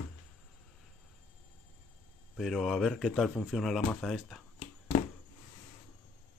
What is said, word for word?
Pero a ver qué tal funciona la maza esta.